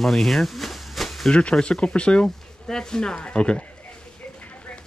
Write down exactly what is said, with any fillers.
Money here. Is your tricycle for sale? That's not. Okay.